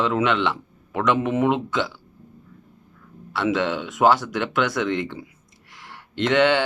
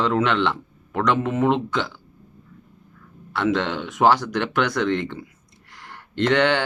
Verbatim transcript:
அவர் உணரலாம். உடம்பு முழுக்க அந்த சுவாசத்தில் ப்ரெஷர் இருக்கும். இதை